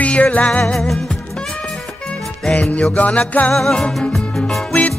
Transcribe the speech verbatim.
your life, then you're gonna come with